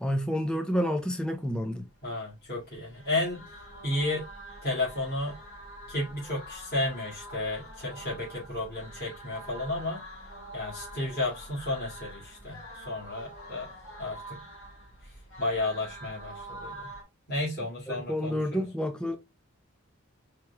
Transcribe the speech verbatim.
iPhone dördü ben altı sene kullandım. Ha, çok iyi. En iyi telefonu ki birçok kişi sevmiyor işte Ç- şebeke problemi çekmiyor falan ama yani Steve Jobs'ın son eseri işte. Sonra da artık bayağılaşmaya başladı. Neyse onu sonra iPhone dördün konuşuruz. kulaklığı